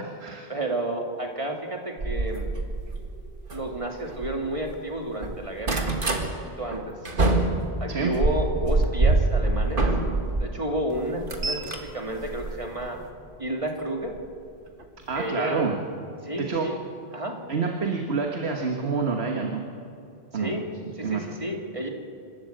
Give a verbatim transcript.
Pero acá fíjate que los nazis estuvieron muy activos durante la guerra, justo antes. Aquí ¿Sí? hubo, hubo espías alemanes. De hecho hubo una, una específicamente, creo que se llama Hilda Kruger. Ah, claro. Sí, de hecho, sí. Ajá. Hay una película que le hacen como honor a ella, ¿no? Sí, sí, sí, sí, sí, sí. Ella